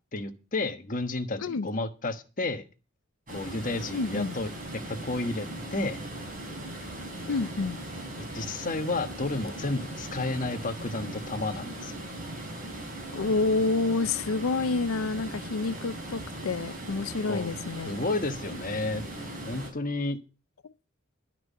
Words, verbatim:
って言って、軍人たちにごうん。まかして、こうユダヤ人をうんうん。雇って囲い入れて、うんうん。で実際はどれも全部使えない爆弾と弾なんですよ。おー、すごいな。なんか皮肉っぽくて面白いでそう、すね。すごいですよね。本当に